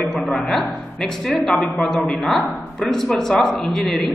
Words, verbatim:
பண்றாங்க. Next topic பார்த்தோம் அப்படின்னா பிரின்சிபல்ஸ் ஆஃப் இன்ஜினியரிங்